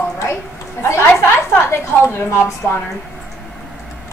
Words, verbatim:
All right. I, I, th I thought they called it a mob spawner.